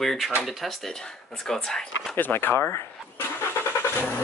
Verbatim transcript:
We're trying to test it. Let's go outside. Here's my car.